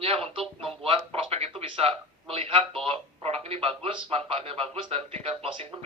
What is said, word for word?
untuk membuat prospek itu bisa melihat bahwa produk ini bagus, manfaatnya bagus, dan tingkat closing pun